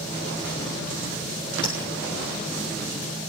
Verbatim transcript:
(no speech)